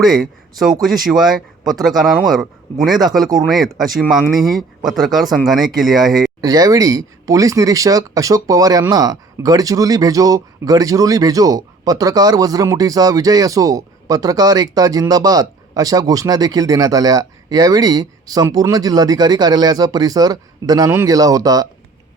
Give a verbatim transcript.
पुढे चौकशीशिवाय पत्रकारांवर गुन्हे दाखल करू नयेत अशी मागणीही पत्रकार संघाने केली आहे। यावेळी पोलीस निरीक्षक अशोक पवार यांना गडचिरोली भेजो गडचिरोली भेजो, पत्रकार वज्रमुठीचा विजय असो, पत्रकार एकता जिंदाबाद अशा घोषणा देखील देण्यात आल्या। यावेळी संपूर्ण जिल्हाधिकारी कार्यालयाचा परिसर दणाणून गेला होता।